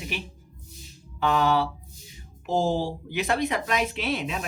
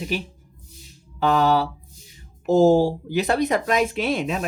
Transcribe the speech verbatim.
ठीक है। आ, ओ ये सभी सरप्राइज के हैं, ध्यान